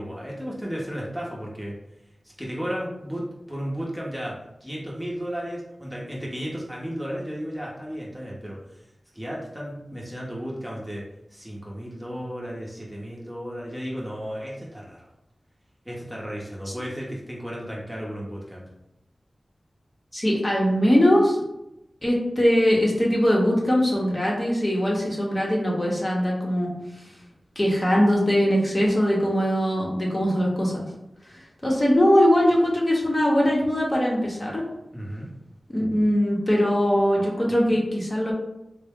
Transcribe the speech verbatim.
Esto es cuestión de ser una estafa, porque si que te cobran boot, por un bootcamp ya quinientos mil dólares, entre quinientos a mil dólares, yo digo ya, está bien, está bien, pero si ya te están mencionando bootcamps de cinco mil dólares, siete mil dólares, yo digo, no, este está raro. Este está rarísimo, no puede ser que estén cobrando tan caro por un bootcamp. Sí, al menos este, este tipo de bootcamps son gratis, e igual si son gratis no puedes andar como quejándote en exceso de cómo, de cómo son las cosas. Entonces, no, igual yo encuentro que es una buena ayuda para empezar, Uh-huh. Mm, pero yo encuentro que quizás lo